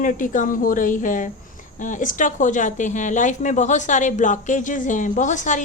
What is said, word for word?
immunity कम हो रही है, स्टक हो जाते हैं, लाइफ में बहुत सारे ब्लॉकेजेस हैं, बहुत सारी